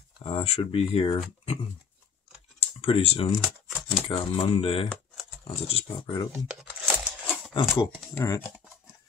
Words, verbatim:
uh, should be here pretty soon. I think uh, Monday. Oh, does it just pop right open? Oh, cool. Alright.